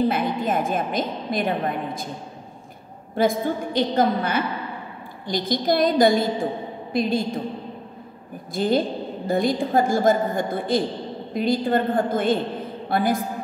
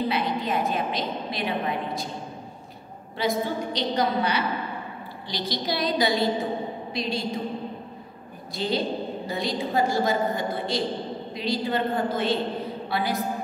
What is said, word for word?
માહિતી આજે આપણે મેળવવાની છે. પ્રસ્તુત એકમમાં લેખિકાએ દલિતો પીડિતો જે દલિત વર્ગ હતો એ પીડિત વર્ગ હતો એ અને